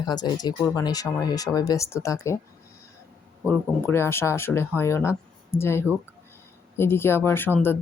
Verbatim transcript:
দেখা যায় যে কোরবানির সময় সবাই ব্যস্ত থাকে, ওরকম করে আসা আসলে হয়ও না। যাই হোক, এদিকে আবার সন্ধ্যার